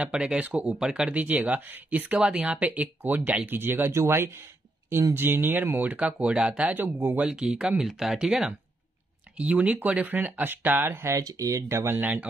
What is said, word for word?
पड़ेगा, इसको ऊपर कर दीजिएगा। इसके बाद यहाँ पे एक कोड डायल कीजिएगा जो भाई इंजीनियर मोड का कोड आता है जो गूगल की का मिलता है, ठीक है ना। Unique code friend star has eight double nine